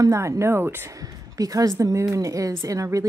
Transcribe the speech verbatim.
On that note, because the moon is in a really